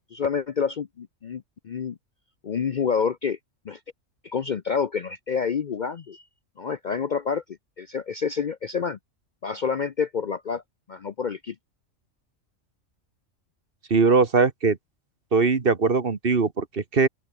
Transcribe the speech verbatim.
Eso solamente lo hace un, un, un, un jugador que no esté concentrado, que no esté ahí jugando, no, está en otra parte. Ese, ese, señor, ese man va solamente por la plata, más no por el equipo. Sí, bro, sabes que estoy de acuerdo contigo, porque es que